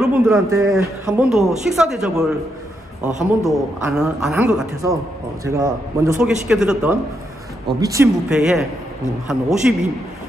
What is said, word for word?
여러분들한테 한 번도 식사 대접을 어, 한 번도 안 한 것 같아서 어, 제가 먼저 소개시켜 드렸던 어, 미친 뷔페에 음, 한 오십이,